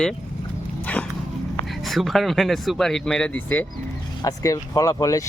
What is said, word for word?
সুপারম্যানে super hit মেরে দিছে। আজকে ফলাফলের